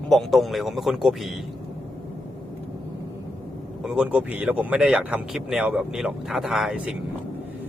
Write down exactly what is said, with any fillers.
บอกตรงเลยผมเป็นคนกลัวผีผมเป็นคนกลัวผีแล้วผมไม่ได้อยากทำคลิปแนวแบบนี้หรอกท้าทายสิ่ง